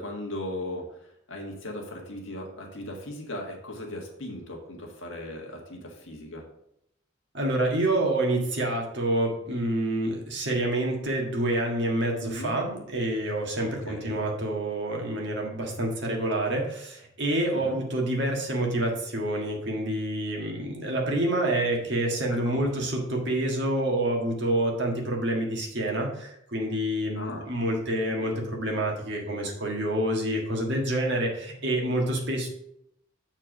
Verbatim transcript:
Quando hai iniziato a fare attivitia attività fisica e cosa ti ha spinto appunto a fare attività fisica? Allora, io ho iniziato, mhmm, seriamente due anni e mezzo Mh-mh. fa e ho sempre Okay. continuato in maniera abbastanza regolare e ho Mh-mh. avuto diverse motivazioni. Quindi, mhmm, la prima è che essendo molto sottopeso ho avuto tanti problemi di schiena, quindi, mhmm, Ah. molte molte problematiche come scoliosi e cose del genere e molto spes